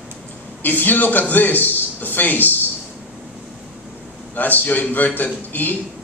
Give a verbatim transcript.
If you look at this, the face, that's your inverted E,